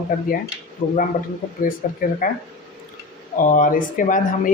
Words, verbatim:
कर दिया है, प्रोग्राम बटन को प्रेस करके रखा है। और इसके बाद हम